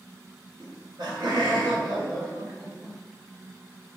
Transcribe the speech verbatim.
(no speech)